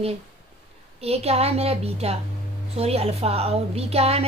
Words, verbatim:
ये क्या है मेरा बीटा, सॉरी अल्फ़ा, और बी क्या है